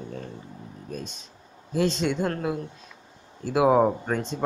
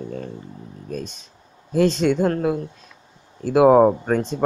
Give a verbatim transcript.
guys guys idannu ido principal